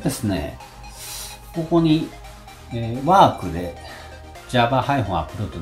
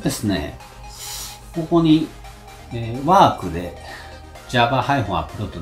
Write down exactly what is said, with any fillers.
ですね、ここに、えー、ワークで ジャバ アップロット